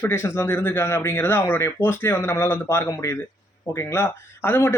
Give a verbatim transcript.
எக்ஸ்பெக்டேஷன்ஸில் வந்து இருந்திருக்காங்க அப்படிங்கிறது அவங்களுடைய போஸ்ட்லேயே வந்து நம்மளால் வந்து பார்க்க முடியுது. ஓகேங்களா? அது மட்டும்